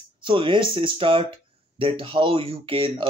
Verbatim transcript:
So let's start that how you can